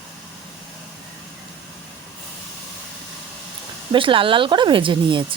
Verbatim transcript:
বেশ লাল লাল করে ভেজে নিয়েছি।